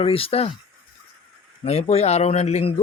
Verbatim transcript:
Arista. Ngayon po ay araw ng linggo.